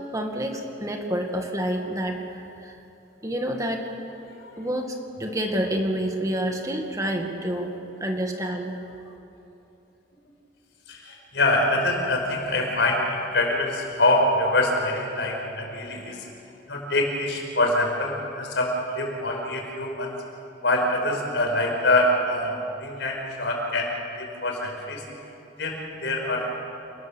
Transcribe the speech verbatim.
complex network of life that you know that works together in ways we are still trying to understand. Yeah, another uh, thing I find incredible is how diverse marine life uh, really is. You know, take fish for example. Uh, some live only a few months, while others, uh, like the uh, Greenland shark, can live for centuries. Then there are